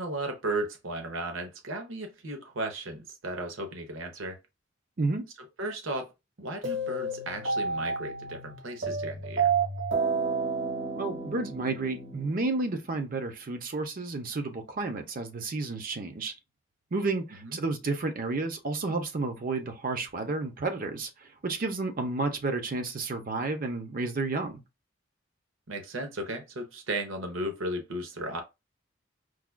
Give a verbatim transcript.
A lot of birds flying around, and it's got me a few questions that I was hoping you could answer. hmm So first off, why do birds actually migrate to different places during the year? Well, birds migrate mainly to find better food sources and suitable climates as the seasons change. Moving to Hmm. those different areas also helps them avoid the harsh weather and predators, which gives them a much better chance to survive and raise their young. Makes sense. Okay, so staying on the move really boosts their op-